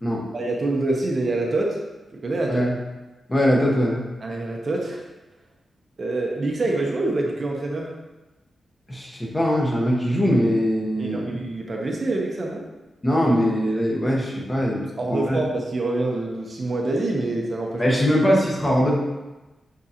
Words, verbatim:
Non. Bah, il y a Tôle Dressy, il y a la Tote. Tu connais la Tote? Ouais. Ouais, la tête, ouais. Ah, il y a la Tote. Euh, Lixa, il va jouer ou il va être que entraîneur? Je sais pas, hein, j'ai un mec qui joue, Et il, mais. il est pas blessé, Lixa, non? Non, mais là, ouais, je sais pas. Hors de En vrai. forme parce qu'il revient de, de six mois d'Asie, mais ça Mais l'empêche je pas sais de même pas jouer. s'il sera en mode.